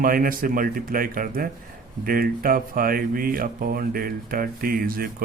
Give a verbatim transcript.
minus से multiply कर दें, delta five E upon delta T is equal